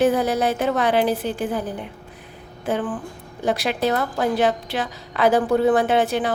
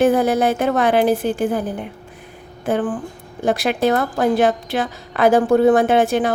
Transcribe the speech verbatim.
झालेला आहे तर वाराणसी येथे झालेला आहे. तर लक्षात ठेवा, पंजाबच्या आदमपूर विमानतळाचे नाव